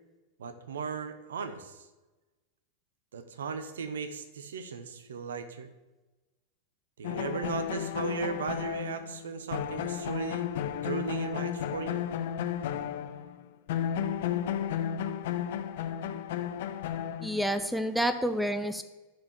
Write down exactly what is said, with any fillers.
but more honest. That honesty makes decisions feel lighter. Do you ever notice how your body reacts when something is really, truly right for you? Yes, and that awareness